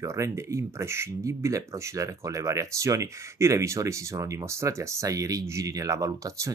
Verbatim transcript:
esempio rende imprescindibile procedere con le variazioni. I revisori si sono dimostrati assai rigidi nella valutazione